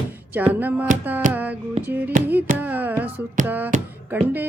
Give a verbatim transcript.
ਚੰਨ ਮਾਤਾ ਗੁਜਰੀ ਦਾ ਸੁੱਤਾ ਕੰਡੇ